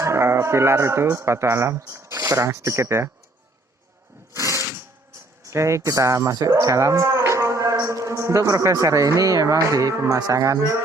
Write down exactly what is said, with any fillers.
uh, pilar itu batu alam kurang sedikit ya. Oke, kita masuk dalam. Untuk progres hari ini memang di pemasangan